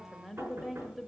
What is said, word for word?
from under the bank of the